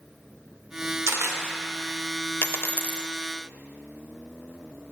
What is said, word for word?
(no speech)